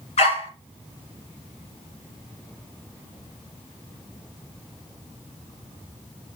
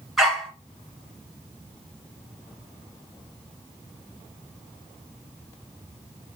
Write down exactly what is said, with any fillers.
(no speech)